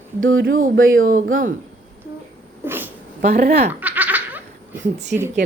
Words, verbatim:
ദുരുപയോഗം പറ ചിരിക്കൽ